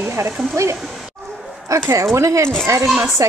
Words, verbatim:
how to complete it. Okay, I went ahead and added my second